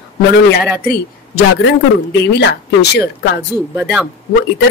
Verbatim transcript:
म्हणून या रात्री जागरण करून देवीला केशर, काजू, बदाम व इतर